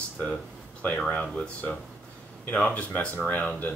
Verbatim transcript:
to play around with. So, you know, I'm just messing around and